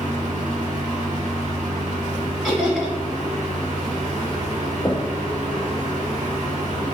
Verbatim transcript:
(no speech)